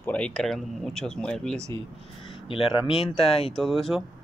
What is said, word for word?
por ahí cargando muchos muebles y, y la herramienta y todo eso.